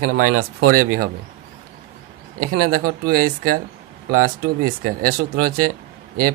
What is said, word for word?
এখানে minus four A B হবে। এখানে দেখো টু এ square plus two B square, এর সূত্র হচ্ছে